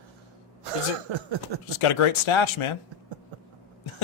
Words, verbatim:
He's just got a great stash, man.